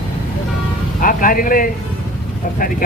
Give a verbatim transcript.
ആ കാര്യങ്ങളെ സംസാരിക്കാം.